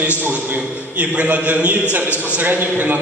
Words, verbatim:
службою і при наданні це безпосередньо при наданні